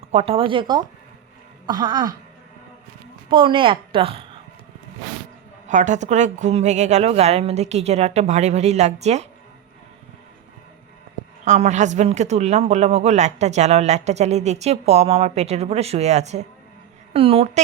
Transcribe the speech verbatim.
কটা বাজে গো? হ্যাঁ পৌনে একটা। হঠাৎ করে ঘুম ভেঙে গেল, গায়ের মধ্যে কী যেন একটা ভারী ভারী লাগছে। আমার হাজব্যান্ডকে তুললাম, বললাম ওগো লাইটটা জ্বালাও। লাইটটা জ্বালিয়ে দেখছি পম আমার পেটের উপরে শুয়ে আছে, নড়তে